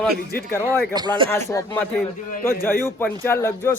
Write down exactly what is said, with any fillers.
visit કરવા હોય કપડાના આ શોપમાંથી તો જયું પંચાલ લખજો